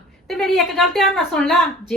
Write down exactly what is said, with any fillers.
ਤੇ ਮੇਰੀ ਇੱਕ ਗੱਲ ਧਿਆਨ ਨਾਲ ਸੁਣ ਲੈ।